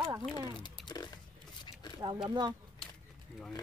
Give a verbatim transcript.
lẫn nha. Rồi gụm luôn.